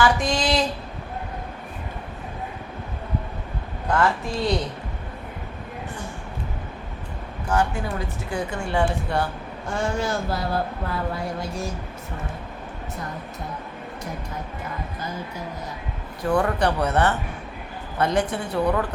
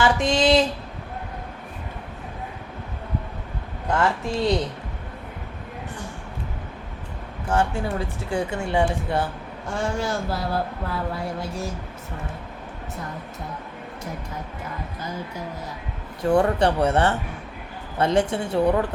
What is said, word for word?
కార్తీ കാർത്തി കാർത്തിനെ വിളിച്ചിട്ട് കേൾക്കുന്നില്ല ആലോചിക്ക ചോറ് എടുക്കാൻ പോയതാ വല്ലച്ഛന് ചോറ് കൊടുക്കാൻ